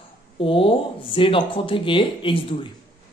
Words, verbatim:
ও Z অক্ষ থেকে H দূরে।